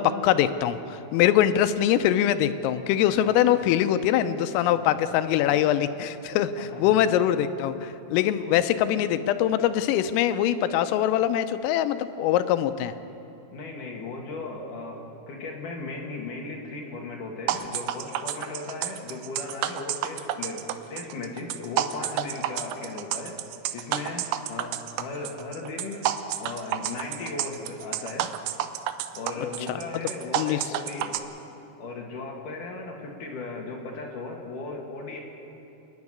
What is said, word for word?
पक्का देखता हूँ, मेरे को इंटरेस्ट नहीं है फिर भी मैं देखता हूँ, क्योंकि उसमें पता है ना वो फीलिंग होती है ना हिंदुस्तान और पाकिस्तान की लड़ाई वाली तो वो मैं ज़रूर देखता हूँ, लेकिन वैसे कभी नहीं देखता। तो मतलब जैसे इसमें वही पचास ओवर वाला मैच होता है या मतलब ओवर कम होते हैं? नहीं नहीं, वो जो क्रिकेट में मेनली मेनली थ्री फॉर्मेट होते हैं। जो फर्स्ट फॉर्मेट होता है जो पुराना है वो टेस्ट टेस्ट मैचेस, वो पाँच दिन का खेल होता है, जिसमें हर हर दिन नाइन्टी ओवर आता है। और अच्छा मतलब उन्नीस, और जो आप कह रहे हैं ना फिफ्टी जो पचास ओवर वो ओडी